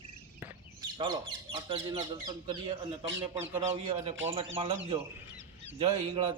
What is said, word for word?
ચાલો માતાજીના દર્શન કરીએ અને તમને પણ કરાવીએ અને કોમેન્ટમાં લખજો જય હિંગળા